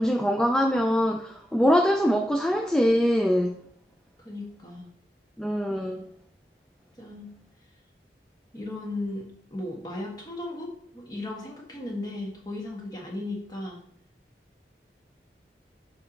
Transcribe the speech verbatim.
정신 건강하면 뭐라도 해서 먹고 살지. 그니까. 음. 진짜 이런 뭐 마약 청정국이라고 생각했는데 더 이상 그게 아니니까